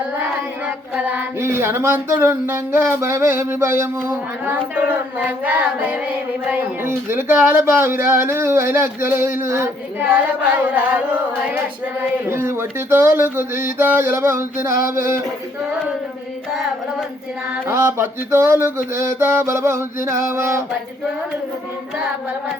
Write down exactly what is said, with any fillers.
ఈ హనుమంతుడుండంగా భయమేమి భయము ఈ చిలకాల పావురాలు ఐలక్షలేలు ఈ ఒట్టి తోలుకు సీత జలవంచినావే ఆ పచ్చి తోలుకు చేత బలవంచినావా